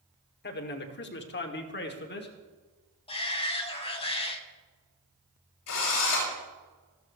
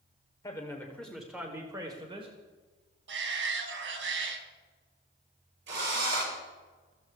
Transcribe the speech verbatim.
Heaven and the Christmas time be praised for this.